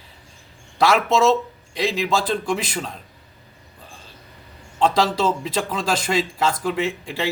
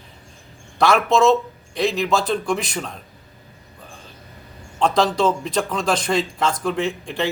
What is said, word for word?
তারপরও এই নির্বাচন কমিশনার অত্যন্ত বিচক্ষণতার সহিত কাজ করবে এটাই